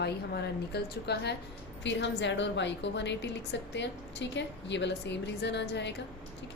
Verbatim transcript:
Y हमारा निकल चुका है, फिर हम जेड और वाई को वन एटी लिख सकते हैं, ठीक है, ये वाला सेम रीज़न आ जाएगा, ठीक है।